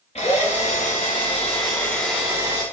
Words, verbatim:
(no speech)